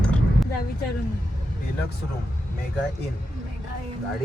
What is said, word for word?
तर जा विचारून deluxe room mega in mega in गाडी